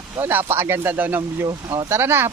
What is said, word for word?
So, napakaganda daw ng view. O, tara na.